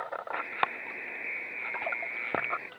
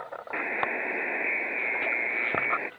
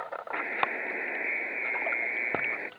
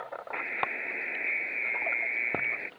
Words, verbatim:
(no speech)